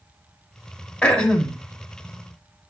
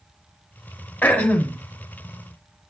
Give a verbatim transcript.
(no speech)